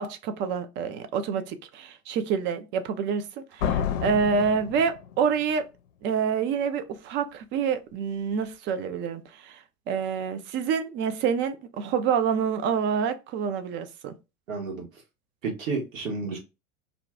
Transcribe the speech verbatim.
açık kapalı e, otomatik şekilde yapabilirsin. E, ve orayı e, yine bir ufak bir nasıl söyleyebilirim? E, sizin yani senin hobi alanın olarak kullanabilirsin. Anladım. Peki şimdi